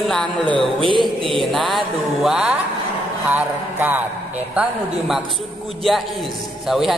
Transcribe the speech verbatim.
nang leuwih tina dua harkat eta nu dimaksud ku jaiz sawihan